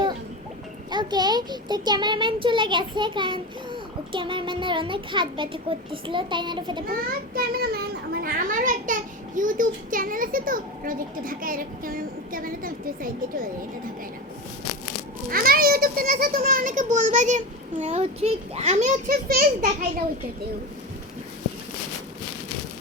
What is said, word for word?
ওকে, তো ক্যামেরাম্যান চলে গেছে কারণ ক্যামেরাম্যানের অনেক হাত ব্যথা করতেছিল, তাই না রুফেদ আপু? ক্যামেরাম্যান মানে আমারও একটা ইউটিউব চ্যানেল আছে, তো প্রজেক্ট ঢাকায় রাখ, ক্যামেরাটা একটু সাইডে চলে যায়, এটা ঢাকায় রাখ। আমার ইউটিউব চ্যানেল আছে, তোমরা অনেকে বলবা যে হচ্ছে আমি হচ্ছে ফেস দেখাই না ওইটাতেও।